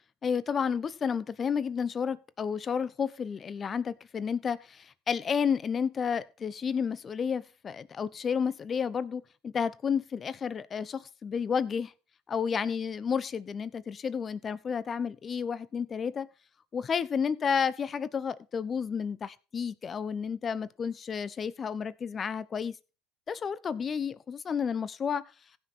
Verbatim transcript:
أيوه طبعًا بُص أنا متفهمة جدًا شعورك أو شعور الخوف ال اللي عندك في إن أنت قلقان إن أنت تشيل المسؤولية ف أو تشيّله مسؤولية برضه أنت هتكون في الآخر آآ شخص بيوجّه أو يعني مُرشِد، إن أنت ترشده أنت المفروض هتعمل إيه واحد، اتنين، تلاتة وخايف إن أنت في حاجة تغ تبوظ من تحتيك أو إن أنت ما تكونش شايفها أو مركّز معاها كويس، ده شعور طبيعي خصوصًا إن المشروع